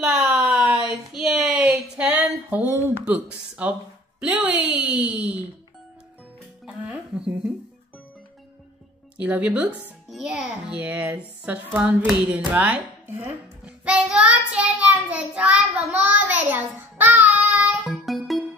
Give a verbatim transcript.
Live! Yay! ten whole books of Bluey! Uh-huh. You love your books? Yeah. Yes, such fun reading, right? Uh-huh. Thanks for watching and subscribe for more videos. Bye!